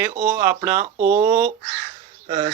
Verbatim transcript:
ਉਹ ਆਪਣਾ ਉਹ